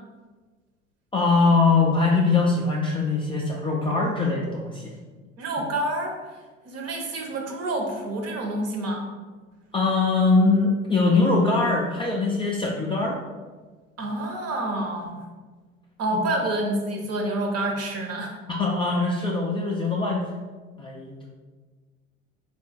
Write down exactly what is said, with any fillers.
哦，我还是比较喜欢吃那些小肉干儿之类的东西。肉干儿，就类似于什么猪肉脯这种东西吗？嗯，有牛肉干儿，还有那些小鱼干儿。哦哦，怪不得你自己做牛肉干儿吃呢。啊啊，是的，我就是觉得外，哎，